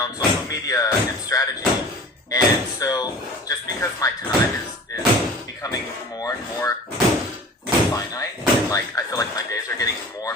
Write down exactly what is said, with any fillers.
on social media and strategy. And so just because my time is, is becoming more and more finite, and like I feel like my days are getting more